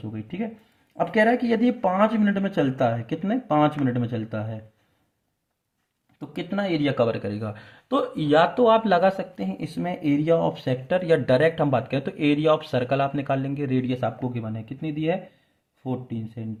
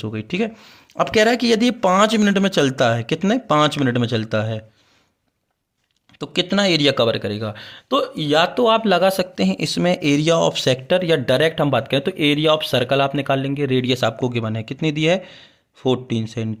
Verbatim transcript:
हो गई, ठीक है। अब कह रहा है कि यदि पाँच मिनट में चलता है, कितने पाँच मिनट में चलता है, तो कितना एरिया कवर करेगा। तो या तो आप लगा सकते हैं इसमें एरिया ऑफ सेक्टर, या डायरेक्ट हम बात करें तो एरिया ऑफ सर्कल आप निकाल लेंगे। रेडियस आपको गिवन है, कितनी दी है, फोर्टीन सेंटी